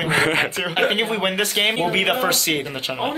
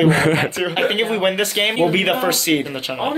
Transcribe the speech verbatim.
I think if we win this game, we'll be the first seed in the tournament.